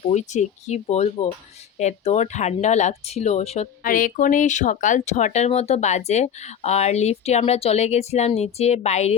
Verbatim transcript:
বইছে, কি বলবো, এত ঠান্ডা লাগছিল সত্যি। আর এখন এই সকাল ছটার মতো বাজে, আর লিফটে আমরা চলে গেছিলাম নিচে। বাইরে